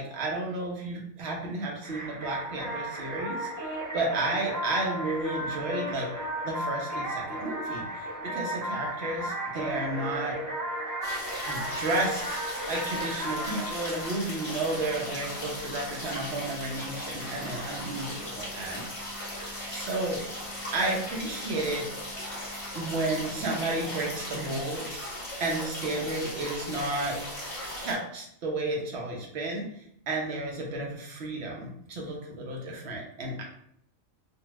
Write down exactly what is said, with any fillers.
I don't know if you happen to have seen the Black Panther series, but I I really enjoyed like the first and second movie because the characters they are not dressed like traditional people in a movie. You know they're they're supposed to represent a whole other nation and a, a people. And so I appreciate it when somebody breaks the mold and the standard is not kept the way it's always been, and there is a bit of freedom to look a little different and